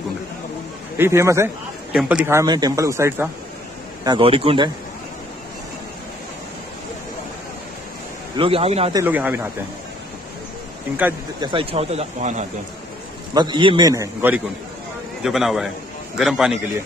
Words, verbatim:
यही फेमस है। टेम्पल दिखाया मैंने, टेम्पल उस साइड था। यहाँ गौरी कुंड है, लोग यहाँ भी नहाते हैं, लोग यहाँ भी नहाते हैं। इनका जैसा इच्छा होता है वहाँ नहाते हैं। बस ये मेन है गौरी कुंड जो बना हुआ है गर्म पानी के लिए।